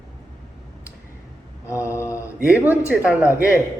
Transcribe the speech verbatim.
어, 네 번째 단락에